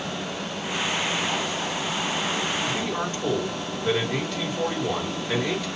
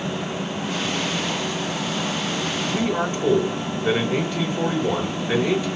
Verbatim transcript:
He are told that in eighteen forty-one and eighteen